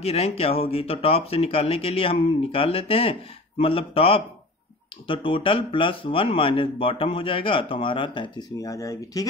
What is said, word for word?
की रैंक क्या होगी, तो टॉप से निकालने के लिए हम निकाल लेते हैं, मतलब टॉप तो total plus one minus bottom हो जाएगा, तो हमारा तैंतीसवीं आ जाएगी। ठीक है।